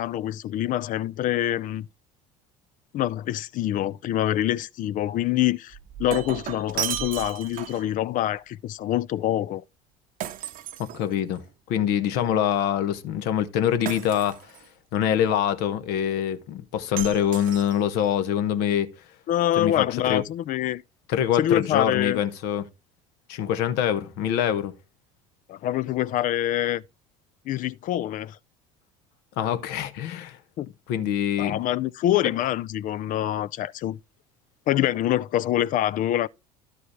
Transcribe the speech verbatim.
hanno questo clima sempre mh, no, estivo, primaverile estivo, quindi loro coltivano tanto là, quindi tu trovi roba che costa molto poco. Ho capito. Quindi diciamo, la- lo- diciamo, il tenore di vita non è elevato e posso andare con, non lo so, secondo me se No, mi faccio guarda, secondo me se ti vuoi tre quattro giorni, fare, penso cinquecento euro, mille euro. proprio se vuoi fare il riccone, Ah, ok. ah, Quindi, ma fuori beh, mangi con, uh, cioè, se, poi dipende uno che cosa vuole fare, dove vuole,